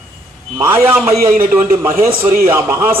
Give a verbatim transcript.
మాయామయి అయినటువంటి మహేశ్వరి ఆ మహా